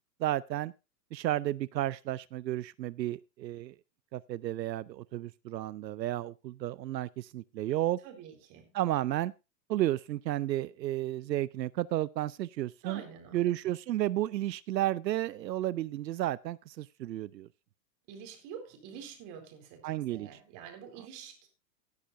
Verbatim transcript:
Zaten dışarıda bir karşılaşma, görüşme, bir, eee, kafede veya bir otobüs durağında veya okulda onlar kesinlikle yok. Tabii ki. Tamamen buluyorsun kendi, eee, zevkine, katalogdan seçiyorsun, Aynen öyle. görüşüyorsun ve bu ilişkiler de, eee, olabildiğince zaten kısa sürüyor diyorsun. İlişki yok ki, ilişmiyor kimse Hangi kimseye. ilişki? Yani bu A ilişk